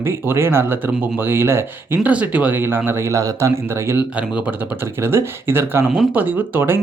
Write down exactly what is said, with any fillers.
ஒரே நாளில் திரும்பும் வகையில் இன்டர்சிட்டி வகையிலான ரயிலாகத்தான் இந்த ரயில் அறிமுகப்படுத்தப்பட்டிருக்கிறது. இதற்கான முன்பதிவு தொடங்கி